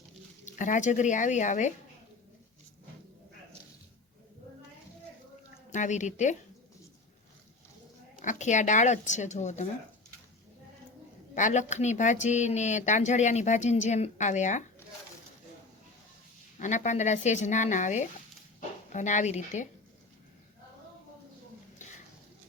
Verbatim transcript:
રાજગરી આવી આવે આવી રીતે આખી આ દાળ જ છે જો તમે પાલકની ભાજી ને તાંજળિયાની ભાજીની જેમ આવે આ આના પાંદડા સેજ નાના આવે અને આવી રીતે